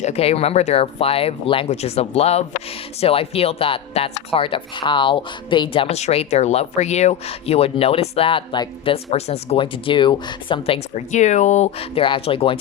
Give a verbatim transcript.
Okay, remember there are five languages of love. So I feel that that's part of how they demonstrate their love for you. You would notice that, like, this person is going to do some things for you. They're actually going to